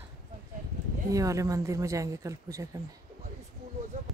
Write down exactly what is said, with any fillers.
ये वाले मंदिर में जाएंगे कल पूजा करने।